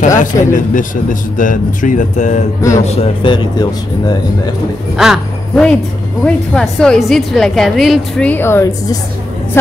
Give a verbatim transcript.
Actually, this uh, this is the, the tree that uh, tells uh, fairy tales in the in the Efteling. Ah, wait, wait, fast. So is it like a real tree or it's just